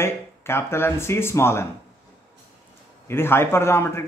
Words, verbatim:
capital N, C, small n. ఇది hypergeometric